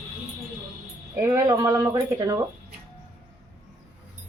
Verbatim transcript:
এইভাবে লম্বা লম্বা করে কেটে নেব।